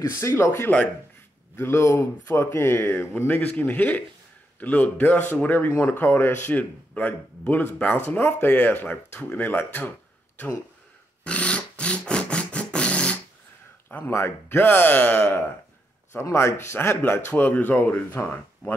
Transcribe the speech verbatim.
You can see low key like the little fucking, when niggas getting hit, the little dust or whatever you want to call that shit, like bullets bouncing off their ass, like, and they like, tum, tum. I'm like, God. So I'm like, I had to be like twelve years old at the time.